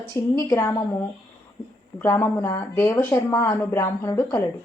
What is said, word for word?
చిన్ని గ్రామము గ్రామమున దేవశర్మ అను బ్రాహ్మణుడు కలడు.